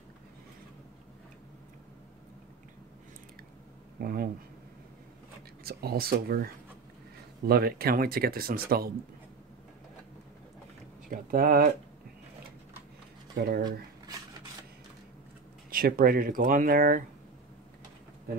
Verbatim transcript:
Wow. It's all silver. Love it. Can't wait to get this installed. So got that. Got our chip ready to go on there. Then